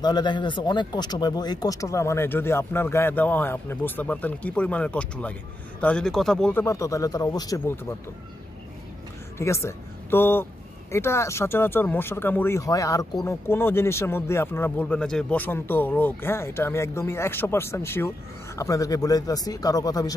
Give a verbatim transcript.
তাহলে দেখা গেছে অনেক কষ্ট পাইবো। এই কষ্টটা মানে যদি আপনার গায়ে দেওয়া হয় আপনি বুঝতে পারতেন কি পরিমাণের কষ্ট লাগে। তারা যদি কথা বলতে পারতো তাহলে তারা অবশ্যই বলতে পারতো, ঠিক আছে। তো এটা সচরাচর মশার কামড়েই হয়, আর কোনো কোনো জিনিসের মধ্যে আপনারা বলবেন না যে বসন্ত রোগ। হ্যাঁ, এটা আমি একদমই একশো পার্সেন্ট শিওর আপনাদেরকে বলে দিতেছি, কারো কথা